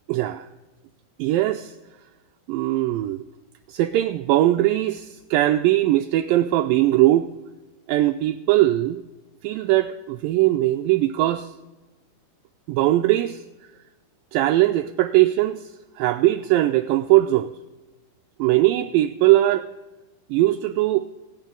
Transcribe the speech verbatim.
Yeah. Yes. Mm. Setting boundaries can be mistaken for being rude, and people feel that way mainly because boundaries challenge expectations, habits, and comfort zones. Many people are used to